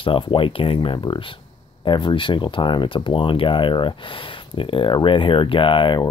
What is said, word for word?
stuff, white gang members. Every single time it's a blonde guy or a, a red-haired guy or